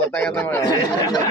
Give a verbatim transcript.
Patay ka naman.